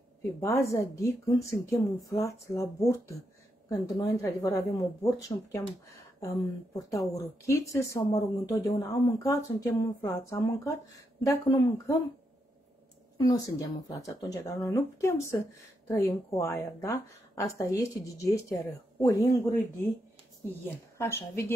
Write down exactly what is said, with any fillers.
Pe baza de când suntem umflați la burtă, când noi într-adevăr avem o burtă și nu putem um, purta o rochiță sau, mă rog, întotdeauna am mâncat, suntem umflați, am mâncat, dacă nu mâncăm, nu suntem umflați atunci, dar noi nu putem să trăim cu aer, da? Asta este digestia rău, o lingură de ien. Așa, vedeți?